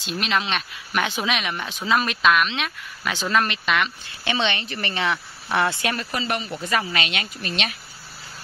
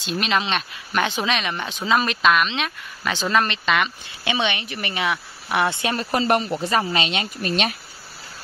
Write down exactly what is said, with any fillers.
chín mươi lăm ngàn. Mã số này là mã số năm mươi tám nhé. Mã số năm mươi tám. Em mời anh chị mình uh, uh, xem cái khuôn bông của cái dòng này nha anh chị mình nhé.